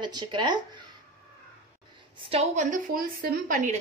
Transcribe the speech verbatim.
வச்சுக்கிறேன். ஸ்டவ் வந்து full sim பண்ணிடுங்க.